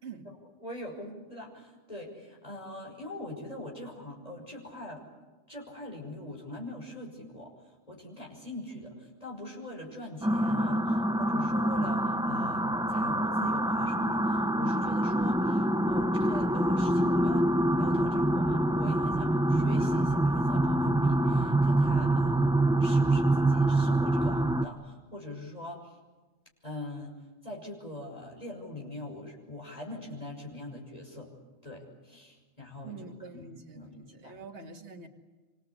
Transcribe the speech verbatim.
我也有公司啦，对，呃，因为我觉得我这行呃这块这块领域我从来没有涉及过，我挺感兴趣的，倒不是为了赚钱啊，或者说为了呃财务自由啊什么的，我是觉得说，哦，这个呃事情我没有没有挑战过嘛，我也很想学习一下，很想碰碰壁，看看嗯是不是自己适合这个行当，或者是说。嗯，在这个链路里面，我是我还能承担什么样的角色？对，然后就嗯，可以理解，可以理解。因为我感觉现在年